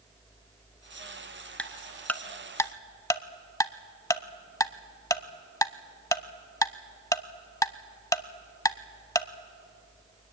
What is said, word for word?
(no speech)